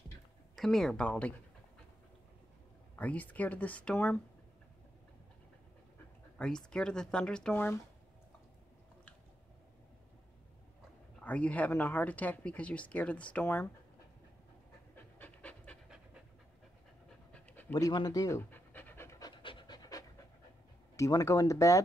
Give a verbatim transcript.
Come here, Baldy. Are you scared of the storm? Are you scared of the thunderstorm? Are you having a heart attack because you're scared of the storm? What do you want to do? Do you want to go into bed?